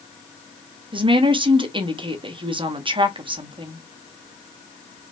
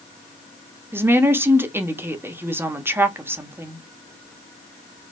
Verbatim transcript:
His manner seemed to indicate that he was on the track of something.